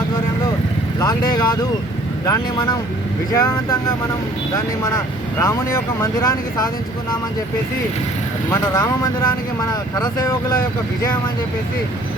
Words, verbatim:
ఆధ్వర్యంలో long day కాదు, దాన్ని మనం విజయవంతంగా మనం దాన్ని మన రాముని యొక్క మందిరానికి సాధించుకున్నామని చెప్పేసి, మన రామ మందిరానికి మన కరసేవకుల యొక్క విజయం అని చెప్పేసి